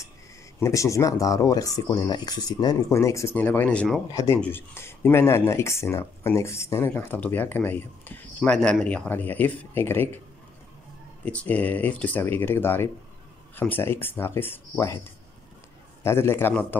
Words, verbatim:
هنا باش نجمع ضروري خص يكون هنا اكس اس اثنان ويكون هنا اكس اس اثنين. الا بغينا نجمعو الحدين جوج بمعنى عندنا اكس هنا وعندنا اكس اس اثنان كنحتفظوا بها كما هي. ثم عندنا عمليه اخرى اللي هي اف ايكغيك اف تساوي ايكغيك ضارب خمسة اكس ناقص واحد. العدد اللي كلعبنا